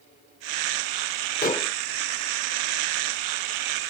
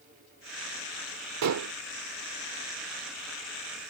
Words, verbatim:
(no speech)